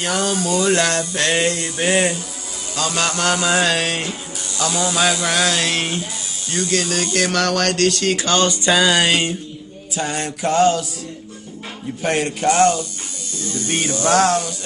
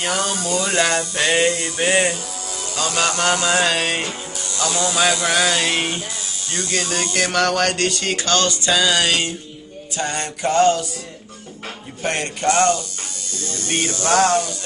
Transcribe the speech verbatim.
Young moolah, baby, I'm out my mind, I'm on my grind. You can look at my wife, this shit cost time. Time costs, you pay the cost to be the boss.